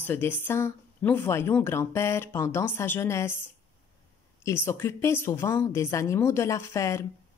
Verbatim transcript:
ce dessin, nous voyons grand-père pendant sa jeunesse. Il s'occupait souvent des animaux de la ferme